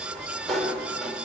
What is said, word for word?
(no speech)